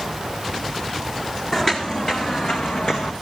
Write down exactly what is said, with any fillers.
(no speech)